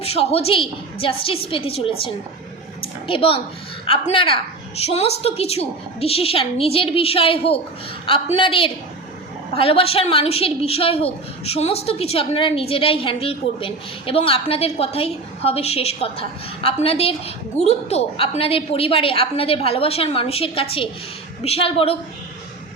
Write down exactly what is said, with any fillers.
সহজেই জাস্টিস পেতে চলেছেন এবং আপনারা সমস্ত কিছু ডিসিশান নিজের বিষয় হোক, আপনাদের ভালোবাসার মানুষের বিষয় হোক, সমস্ত কিছু আপনারা নিজেরাই হ্যান্ডেল করবেন এবং আপনাদের কথাই হবে শেষ কথা। আপনাদের গুরুত্ব আপনাদের পরিবারে আপনাদের ভালোবাসার মানুষের কাছে বিশাল বড়